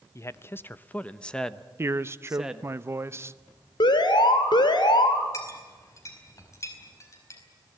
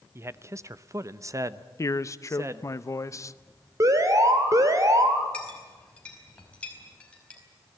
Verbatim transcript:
He had kissed her foot and said, "Ears choked said, my voice."